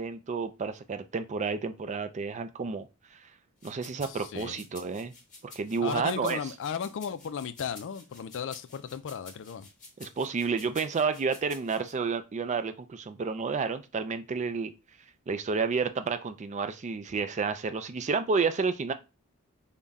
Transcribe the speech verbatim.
lento para sacar temporada y temporada, te dejan como, no sé si es a Sí. propósito, ¿eh? Porque Ahora dibujada también no como la- es. ahora van como por la mitad, ¿no? Por la mitad de la cuarta temporada, creo que van. Es posible. Yo pensaba que iba a terminarse o iban, iban a darle conclusión, pero no dejaron totalmente el- la historia abierta para continuar si, si desean hacerlo. Si quisieran, podía ser el final.